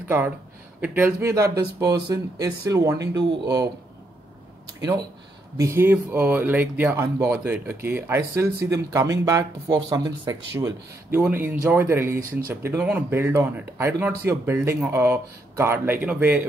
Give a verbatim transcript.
card, it tells me that this person is still wanting to uh, you know behave uh, like they are unbothered. Okay, I still see them coming back for something sexual. They want to enjoy the relationship, they don't want to build on it. I do not see a building uh, card, like, you know, where